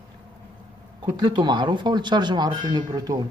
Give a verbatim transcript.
كتلته معروفة والتشارج معروف لأنه بروتون.